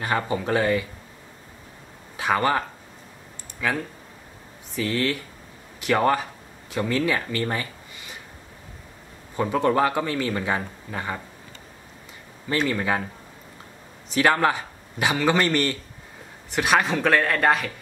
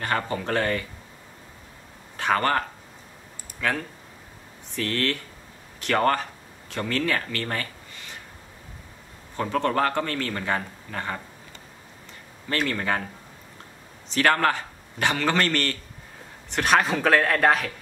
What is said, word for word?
นะครับผมก็เลยถามว่างั้นสีเขียวอะเขียวมิ้นท์เนี่ยมีไหมผลปรากฏว่าก็ไม่มีเหมือนกันนะครับไม่มีเหมือนกันสีดำล่ะดำก็ไม่มีสุดท้ายผมก็เลยได้